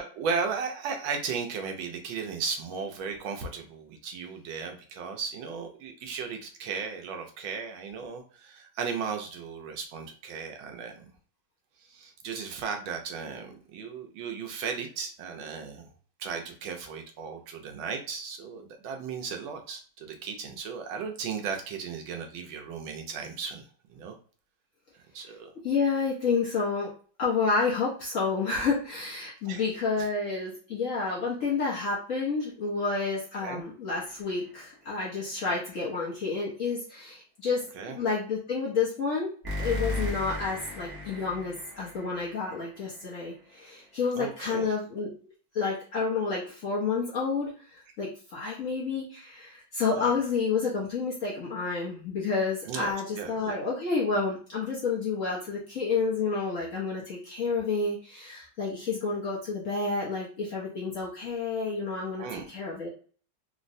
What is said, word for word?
Well, I, I, I think maybe the kitten is more very comfortable with you there because you know you, you showed it care, a lot of care. I know animals do respond to care, and um, just the fact that um, you you you fed it and uh, tried to care for it all through the night, so that, that means a lot to the kitten. So I don't think that kitten is gonna leave your room anytime soon. You know, and so Yeah, I think so. Oh, well, I hope so. Because, yeah, one thing that happened was okay, um last week I just tried to get one kitten. Is just okay, like the thing with this one, it was not as like young as as the one I got like yesterday. He was like kind okay, of mm, like I don't know, like four months old, like five maybe. So wow, obviously it was a complete mistake of mine because I yes, just yeah, thought, yeah, okay, well, I'm just gonna do well to the kittens, you know, like I'm gonna take care of it. Like he's gonna go to the bed, like if everything's okay, you know, I'm gonna take mm, care of it.